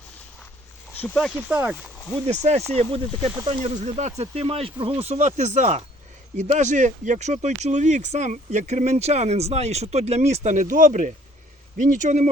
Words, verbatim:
що так і так, буде сесія, буде таке питання розглядатися, ти маєш проголосувати за. І навіть якщо той чоловік сам, як кременчанин, знає, що то для міста недобре, він нічого не може